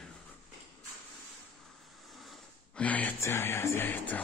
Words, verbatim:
Ja jätte, ja jätte, ja jätte.